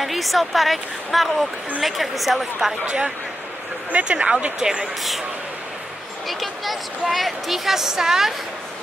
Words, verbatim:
Een restelpark, maar ook een lekker gezellig parkje met een oude kerk. Ik heb net bij die gast daar